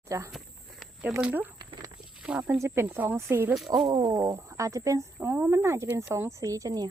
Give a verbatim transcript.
จ้ะเดี๋ยวเบิ่งดูว่ามันจะเป็นสองสีหรือโอ้อาจจะเป็นอ๋อมันน่าจะเป็นสองสีจ้ะเนี่ย